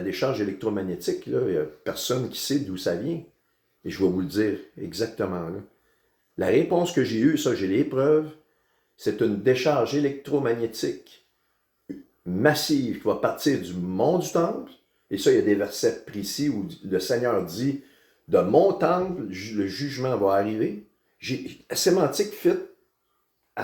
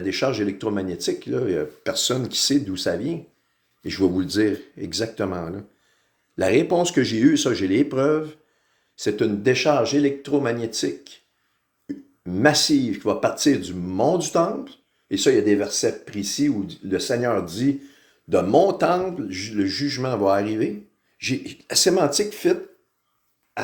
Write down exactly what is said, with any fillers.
La décharge électromagnétique, il n'y a personne qui sait d'où ça vient. Et je vais vous le dire exactement. Là. La réponse que j'ai eue, ça j'ai les preuves, c'est une décharge électromagnétique massive qui va partir du mont du temple. Et ça, il y a des versets précis où le Seigneur dit « De mon temple, le jugement va arriver. » La sémantique fit